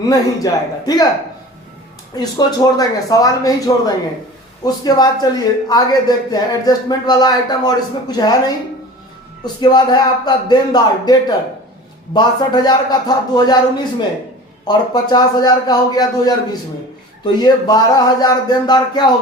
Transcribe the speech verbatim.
नहीं जाएगा। ठीक है, इसको छोड़ देंगे, सवाल में ही छोड़ देंगे। उसके बाद चलिए आगे देखते हैं, एडजस्टमेंट वाला आइटम और इसमें कुछ है नहीं। उसके बाद है आपका देनदार, डेटर, बासठ हजार का था दो हजार उन्नीस में और पचास हजार का हो गया दो हजार बीस में, तो ये बारह हजार देनदार क्या हो